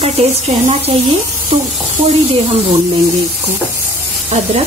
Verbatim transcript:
Test रहना चाहिए। तो थोड़ी देर हम भून लेंगे इसको। अदरक